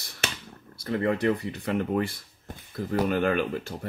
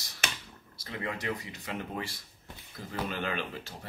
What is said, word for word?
It's going to be ideal for you defender boys, because we all know they're a little bit top heavy.